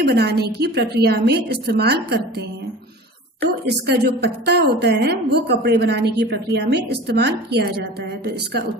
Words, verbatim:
बनाने की प्रक्रिया में इस्तेमाल करते हैं। तो इसका जो पत्ता होता है वो कपड़े बनाने की प्रक्रिया में इस्तेमाल किया जाता है। तो इसका